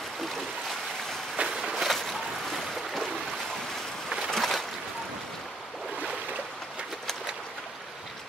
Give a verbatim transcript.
(no speech)